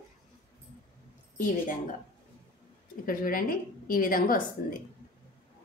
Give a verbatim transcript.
ఈ విధంగా ఇక్కడ చూడండి, ఈ విధంగా వస్తుంది.